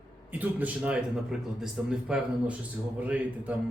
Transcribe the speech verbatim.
І тут починаєте, наприклад, десь там невпевнено щось говорити, там